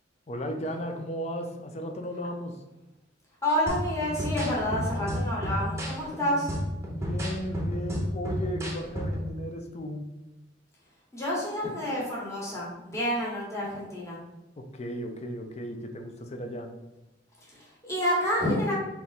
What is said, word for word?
Hola, Itiana, ¿cómo vas? Hace rato no hablábamos. Hola Miguel, sí, es verdad, hace rato no hablábamos. ¿Cómo estás? Bien, bien. Oye, ¿de qué parte de Argentina eres tú? Yo soy de Formosa, bien al norte de Argentina. Ok, ok, ok. ¿Qué te gusta hacer allá? Y acá